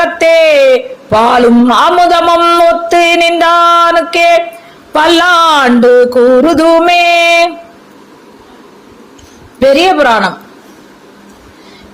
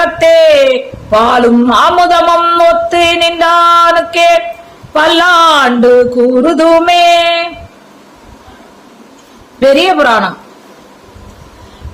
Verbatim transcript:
பாலும் அமுதமும் ஒத்து நின்றானுக்கே பல்லாண்டு கூறுதுமே. பெரிய புராணம்.